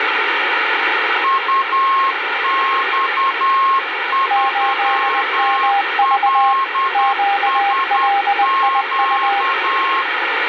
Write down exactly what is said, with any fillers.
(no speech)